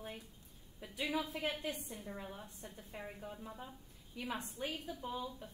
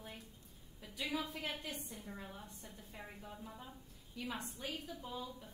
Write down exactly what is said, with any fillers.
"But do not forget this, Cinderella," said the fairy godmother. "You must leave the ball